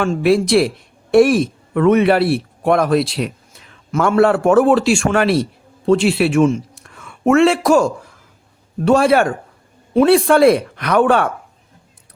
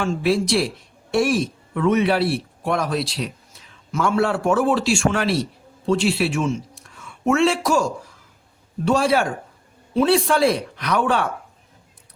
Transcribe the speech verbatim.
বেঞ্চে এই রুল জারি করা হয়েছে। মামলার পরবর্তী শুনানি পঁচিশে জুন। উল্লেখ্য, দু হাজার উনিশ সালে হাওড়া